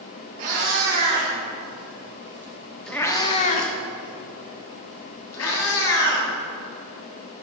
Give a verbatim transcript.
(no speech)